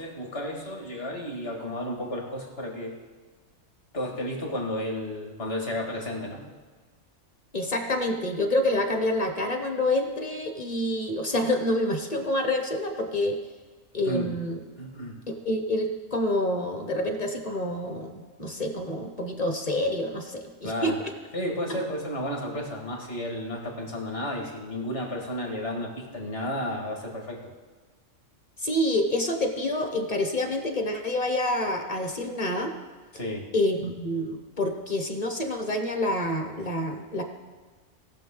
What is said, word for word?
Buscar eso, llegar y acomodar un poco las cosas para que todo esté listo cuando él, cuando él se haga presente, ¿no? Exactamente, yo creo que le va a cambiar la cara cuando entre y, o sea, no, no me imagino cómo va a reaccionar porque eh, mm. él, él como, de repente así como, no sé, como un poquito serio, no sé. Claro. Sí, puede ser, puede ser una buena sorpresa, además si él no está pensando nada y si ninguna persona le da una pista ni nada, va a ser perfecto. Sí, eso te pido encarecidamente que nadie vaya a decir nada. Sí. Eh, porque si no se nos daña la, la, la